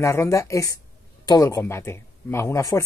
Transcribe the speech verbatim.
La ronda es todo el combate, más una fuerza.